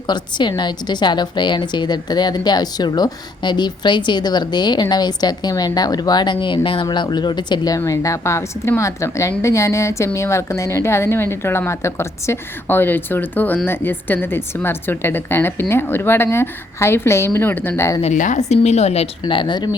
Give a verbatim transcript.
കുറച്ച് എണ്ണ വെച്ചിട്ട് ഷാലോ ഫ്രൈ ആണ് ചെയ്തെടുത്തത്. അതിൻ്റെ ആവശ്യമുള്ളൂ. ഡീപ്പ് ഫ്രൈ ചെയ്ത് വെറുതെ എണ്ണ വേസ്റ്റ് ആക്കുകയും വേണ്ട, ഒരുപാട് അങ്ങ് എണ്ണ നമ്മളെ ഉള്ളിലോട്ട് ചെല്ലാൻ വേണ്ട. അപ്പോൾ ആവശ്യത്തിന് മാത്രം രണ്ട് ഞാൻ ചെമ്മീൻ വറുക്കുന്നതിന് വേണ്ടി അതിന് വേണ്ടിയിട്ടുള്ള മാത്രം കുറച്ച് ഓയിൽ ഒഴിച്ചു കൊടുത്തു. ഒന്ന് ജസ്റ്റ് ഒന്ന് തിരിച്ച് മറിച്ചു വിട്ടെടുക്കുകയാണ്. പിന്നെ ഒരുപാടങ്ങ് ഹൈ ഫ്ലെയിമിലും ഇടുന്നുണ്ടായിരുന്നില്ല, സിമ്മിലും അല്ല ഇട്ടിട്ടുണ്ടായിരുന്നത്. ഒരു